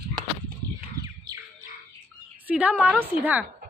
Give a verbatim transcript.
सीधा मारो सीधा।